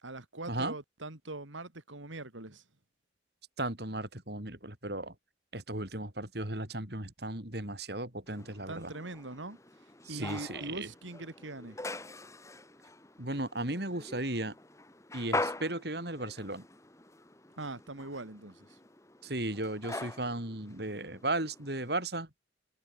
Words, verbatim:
A las Ajá. cuatro tanto martes como miércoles. Tanto martes como miércoles, pero estos últimos partidos de la Champions están demasiado potentes, la Están verdad. tremendos, ¿no? Sí, ¿Y, y sí. vos quién querés que gane? Bueno, a mí me gustaría y espero que gane el Barcelona. Ah, estamos igual entonces. Sí, yo, yo soy fan de Vals, de Barça